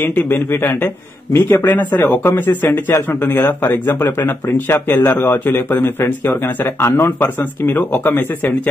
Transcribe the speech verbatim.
ఏంటి బెనిఫిట్ అంటే మీకు ఎప్పుడైనా సరే ఒక మెసేజ్ సెండ్ చేయాల్సి ఉంటుంది కదా. ఫర్ ఎగ్జాంపుల్ ఎప్పుడైనా ప్రింట్ షాప్ కి వెళ్లారు కావచ్చు, లేకపోతే మీ ఫ్రెండ్స్ కి ఎవరికైనా సరే అన్నోన్ పర్సన్స్ కి మీరు ఒక మెసేజ్ సెండ్